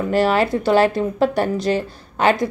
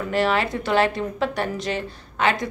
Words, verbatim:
ஒன்று ஆயிரத்தி தொள்ளாயிரத்தி முப்பத்தஞ்சு ஆயிரத்தி